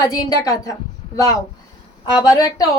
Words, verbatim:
Magenta কাঁথা, wow. আবারও একটা